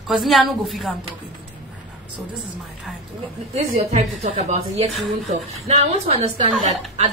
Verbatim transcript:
Because me, I don't go figure and talk anything right now. So this is my time to talk. This is your time to talk about it, yet you won't talk. Now I want to understand that at